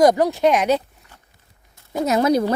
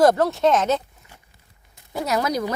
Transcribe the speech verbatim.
เกือบลงแค่เด้นั่นอย่างมันอยู่